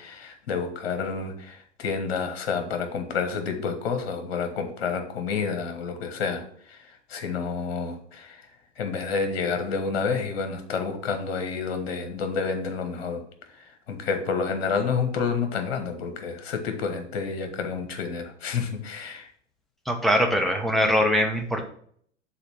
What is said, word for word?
de buscar tiendas, o sea, para comprar ese tipo de cosas, o para comprar comida o lo que sea, sino en vez de llegar de una vez y bueno, estar buscando ahí donde, donde venden lo mejor. Aunque por lo general no es un problema tan grande porque ese tipo de gente ya carga mucho dinero. No, claro, pero es un error bien importante